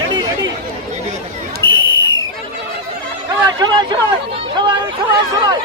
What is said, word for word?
Come on, come on, come on! Come on, come on, come on!